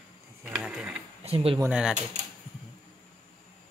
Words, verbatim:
Tingnan natin. Symbol muna natin.